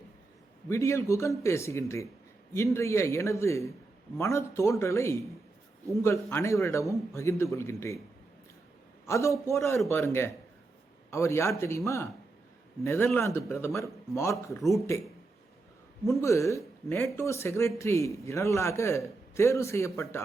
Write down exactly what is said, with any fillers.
விடியல் குகன் பேசுகின்றேன். இன்றைய எனது மனத்தோன்றலை உங்கள் அனைவரிடமும் பகிர்ந்து கொள்கின்றேன். அதோ போறாரு பாருங்க, அவர் யார் தெரியுமா? நெதர்லாந்து பிரதமர் மார்க் ரூட்டே. முன்பு நேட்டோ செக்ரட்டரி ஜெனரலாக தேர்வு செய்யப்பட்ட